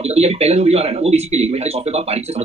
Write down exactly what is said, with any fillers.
तो ये पहला जो वीडियो आ रहा है ना वो बेसिक के लिए भाई सॉफ्टवेयर को आप बारीक से